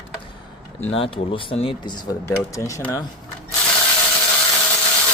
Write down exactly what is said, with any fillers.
nut will loosen it. This is for the belt tensioner.